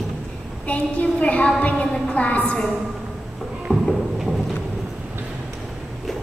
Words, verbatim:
Thank you for helping in the classroom.